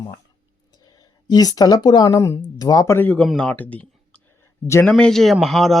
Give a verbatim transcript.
ఈ స్థల పురాణం ద్వాపర యుగం నాటిది. జనమేజయ మహారాజు